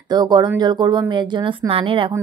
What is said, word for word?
তো গরম জল করব মেয়ের জন্য স্নানের। এখন